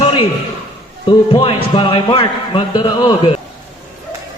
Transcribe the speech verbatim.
Sorry. Two points para kay Mark Magdaraog.